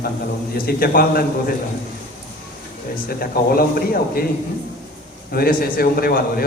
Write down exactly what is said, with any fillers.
pantalón. Yo sé que falta entonces, se te acabó la hombría o qué, no eres ese hombre valoreo.